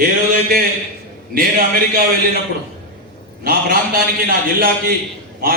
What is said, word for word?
ఏ రోజైతే నేను అమెరికా వెళ్ళినప్పుడు నా ప్రాంతానికి, నా జిల్లాకి